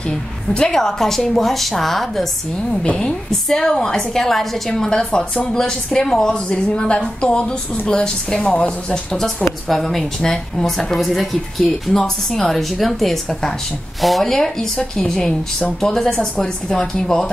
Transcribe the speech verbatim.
Muito legal, a caixa é emborrachada, assim, bem... E são, esse aqui a Lari já tinha me mandado a foto, são blushes cremosos, eles me mandaram todos os blushes cremosos, acho que todas as cores, provavelmente, né? Vou mostrar pra vocês aqui, porque, nossa senhora, gigantesca a caixa. Olha isso aqui, gente, são todas essas cores que estão aqui em volta.